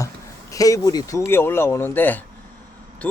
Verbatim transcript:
케이블이 두 개 올라오는데